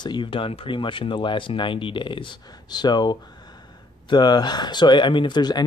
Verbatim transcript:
that you've done pretty much in the last ninety days. So the so I mean, if there's any